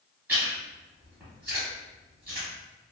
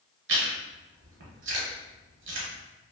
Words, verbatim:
(no speech)